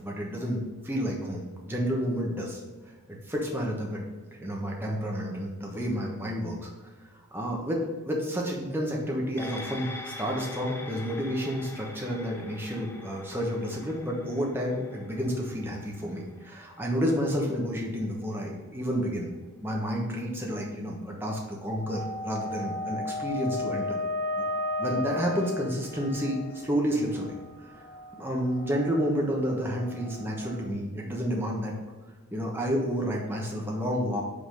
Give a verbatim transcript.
but it doesn't feel like home. Gentle movement does. It fits my rhythm, it, you know, my temperament and the way my mind works. Uh, with with such intense activity, I often start strong. There's motivation, structure, and that initial uh, surge of discipline. But over time, it begins to feel heavy for me. I notice myself negotiating before I even begin. My mind treats it like, you know, a task to conquer rather than an experience to enter. When that happens, consistency slowly slips away. Um, gentle movement, on the other hand, feels natural to me. It doesn't demand that, you know, I override myself. A long walk